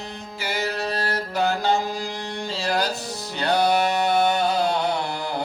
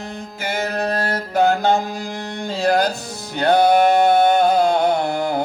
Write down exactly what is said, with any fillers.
कीर्तनं यस्य